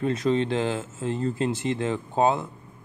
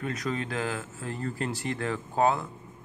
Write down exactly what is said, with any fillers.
It will show you the uh, you can see the call